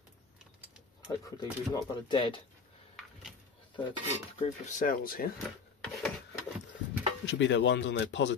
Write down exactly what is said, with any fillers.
hopefully we've not got a dead thirteenth group of cells here, which will be the ones on the positive